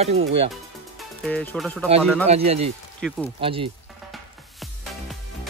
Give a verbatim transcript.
हो गया। छोटा छोटा फल है ना? हाँ जी हाँ जी, चीकू। हाँ जी